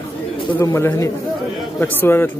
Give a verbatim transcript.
Todo malahni. Lak suagat